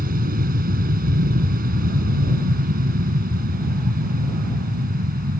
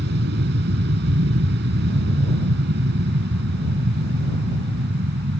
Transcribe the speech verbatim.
(no speech)